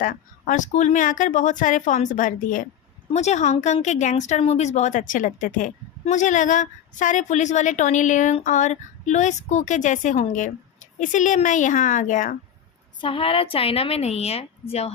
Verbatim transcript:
था और स्कूल में आकर बहुत सारे फॉर्म्स भर दिए। मुझे हांगकांग के गैंगस्टर मूवीज़ बहुत अच्छे लगते थे। मुझे लगा सारे पुलिस वाले टोनी लियोंग और लुइस कू के जैसे होंगे, इसीलिए मैं यहाँ आ गया। सहारा चाइना में नहीं है।